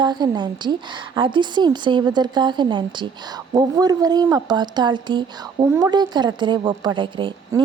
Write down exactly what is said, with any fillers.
நன்றி, அதிசயம் செய்வதற்காக நன்றி. ஒவ்வொருவரையும் அப்பா தாழ்த்தி உம்முடைய கரத்திலே ஒப்படைக்கிறேன்.